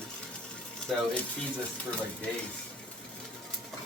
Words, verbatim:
So it feeds us for like days.